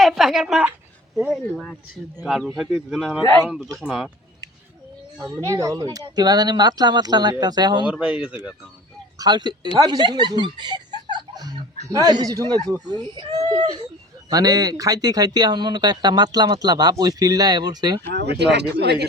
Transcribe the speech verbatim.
এই পাকার মা এই লাগছে কারণ খাইতে দিতে না আমার কারণ তো শোনা আমি মিরা হলো কি বাজানে মাতলা মাতলা লাগতাছে এখন ওর ভাই গেছে গাতা খাল এই বিজি ঠুঙ্গাই তুই এই বিজি ঠুঙ্গাই তুই মানে খাইতে খাইতে এখন মনে কর একটা মাতলা মাতলা ভাব ওই ফিলটা এ পড়ছে